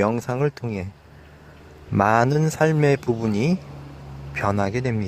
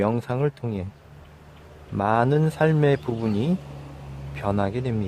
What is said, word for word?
영상을 통해 많은 삶의 부분이 변하게 됩니다.